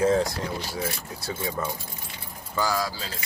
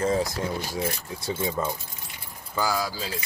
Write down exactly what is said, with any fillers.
gas in was at. It took me about five minutes